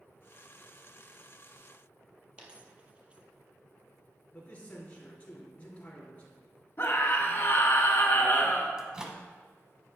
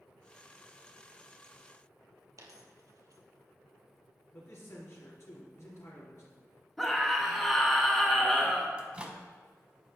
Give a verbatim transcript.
But this censure, too, is entirely